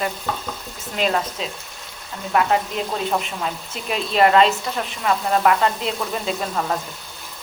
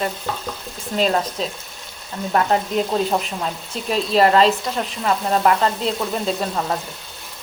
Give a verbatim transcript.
Smell আসছে। আমি butter দিয়ে করি সবসময়, চিকেন ইয়া রাইসটা সবসময় আপনারা বাটার দিয়ে করবেন, দেখবেন ভালো লাগবে।